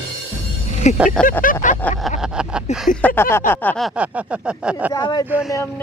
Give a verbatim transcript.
જવા દો ને અમને.